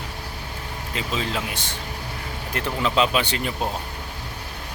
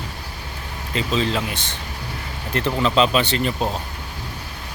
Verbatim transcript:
tipo yung langis. At ito kung napapansin nyo po,